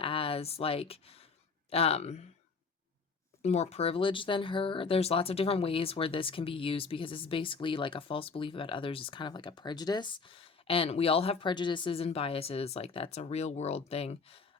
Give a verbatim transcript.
as like um more privileged than her. There's lots of different ways where this can be used, because it's basically like a false belief about others is kind of like a prejudice. And we all have prejudices and biases, like that's a real world thing.